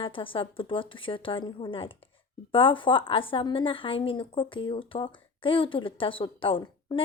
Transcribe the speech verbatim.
ታሳብዷት ውሸቷን ይሆናል። ባፏ አሳምና ሀይሚን እኮ ከህይወቷ ከህይወቱ ልታስወጣው ነው።